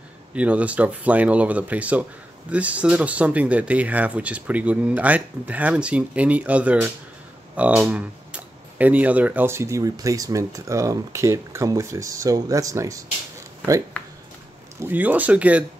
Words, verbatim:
you know, they'll start flying all over the place. So this is a little something that they have, which is pretty good. And I haven't seen any other um, any other L C D replacement um, kit come with this, so that's nice, right? You also get